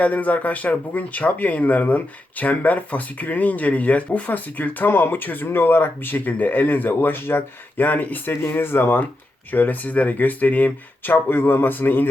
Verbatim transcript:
Geldiniz arkadaşlar. Bugün Chubb yayınlarının çember fasikülünü inceleyeceğiz. Bu fasikül tamamı çözümlü olarak bir şekilde elinize ulaşacak. Yani istediğiniz zaman şöyle sizlere göstereyim. Chubb uygulamasını indir